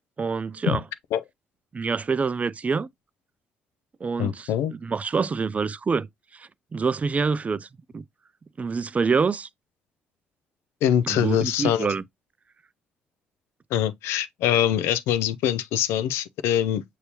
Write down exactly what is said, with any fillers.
Und ja, Ja, 'n Jahr später sind wir jetzt hier und okay. macht Spaß auf jeden Fall, ist cool. Und du hast mich hierher geführt. Und wie sieht's bei dir aus? Also, wo lebst du Interessant. grade? Ja. Ähm, erstmal super interessant. Ähm,